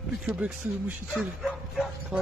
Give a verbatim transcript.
Bir köpek sığmış içeri.